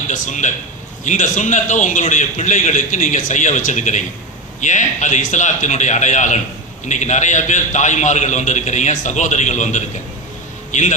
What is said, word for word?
இந்த சுன்னத். இந்த சுன்னத்தை உங்களுடைய பிள்ளைகளுக்கு நீங்கள் செய்ய வச்சிருக்கிறீங்க. ஏன்? அது இஸ்லாத்தினுடைய அடையாளம். இன்றைக்கி நிறைய பேர் தாய்மார்கள் வந்திருக்கிறீங்க, சகோதரிகள் வந்திருக்க. இந்த